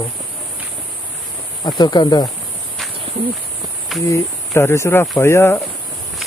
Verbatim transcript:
Atau Anda di dari Surabaya